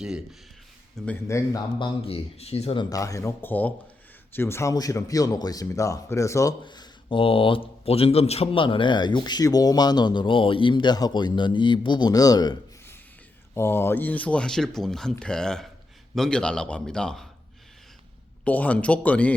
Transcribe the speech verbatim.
냉난방기 시설은 다 해놓고 지금 사무실은 비워놓고 있습니다. 그래서 어, 보증금 천만 원에 육십오만 원으로 임대하고 있는 이 부분을 어, 인수하실 분한테 넘겨달라고 합니다. 또한 조건이